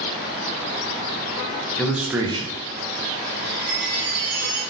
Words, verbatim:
Illustration